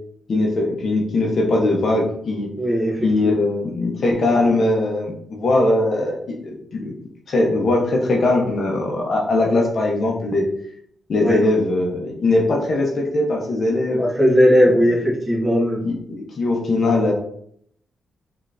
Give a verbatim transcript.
qui ne fait, qui, qui ne fait pas de vagues, qui, Oui, qui est effectivement. euh, très calme, euh, voire, euh, plus- très, voire très très calme. euh, à, à la classe, par exemple, les, les Oui. élèves, euh, il n'est pas très respecté par ses élèves Par ses élèves, oui, effectivement. qui, qui au final